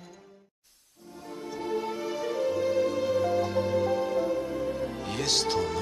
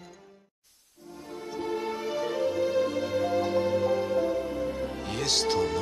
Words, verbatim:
イエスとノ